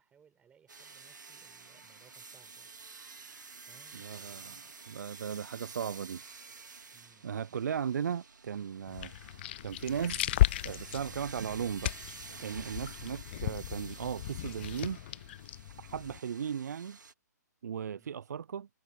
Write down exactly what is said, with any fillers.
احاول الاقي حد ماشي الموضوع كان صعب يعني. فاهم؟ لا لا لا، ده ده ده حاجة صعبة دي. مم. احنا الكلية عندنا كان كان في ناس، بس انا بكلمك على العلوم بقى. كان الناس هناك كان اه في سودانيين حبة حلوين يعني، وفي أفارقة